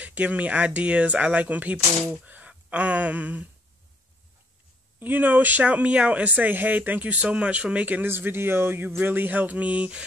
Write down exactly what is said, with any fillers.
giving me ideas. I like when people, um, you know, shout me out and say, hey, thank you so much for making this video. You really helped me.